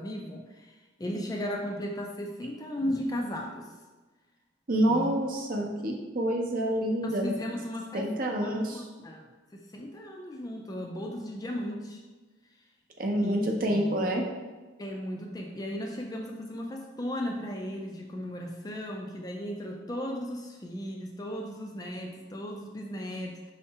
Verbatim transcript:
vivo, eles chegaram a completar sessenta anos de casados. Nossa, que coisa Nós linda. fizemos uma sessenta festa anos. junto, é, sessenta anos junto, bodas de diamante. É muito tempo, né? É muito tempo. E aí nós chegamos a fazer uma festona para eles de comemoração, que daí entrou todos os filhos, todos os netos, todos os bisnetos.